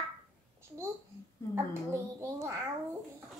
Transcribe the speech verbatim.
Actually, mm. a bleeding alley.